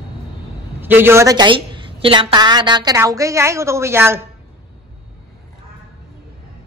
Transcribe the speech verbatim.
Vừa vừa tao chị, chị làm tà cái đầu cái gáy của tôi bây giờ.